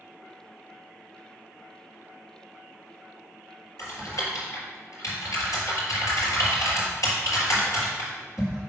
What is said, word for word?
(no speech)